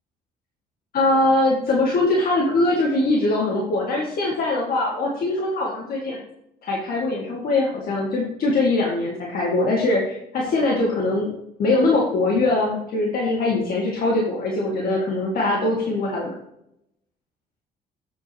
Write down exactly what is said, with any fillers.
呃，怎么说，就他的歌就是一直都很火，但是现在的话，我听说他好像最近才开过演唱会，好像就就这一两年才开过，但是他现在就可能没有那么活跃了，就是但是他以前是超级火，而且我觉得可能大家都听过他的歌。